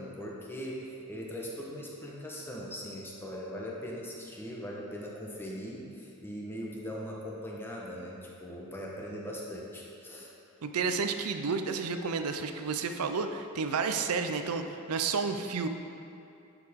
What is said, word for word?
o porquê, ele traz toda uma explicação, assim, a história. Vale a pena assistir, vale a pena conferir e meio que dar uma acompanhada, né? Tipo, vai aprender bastante. Interessante que duas dessas recomendações que você falou tem várias séries, né? Então não é só um filme.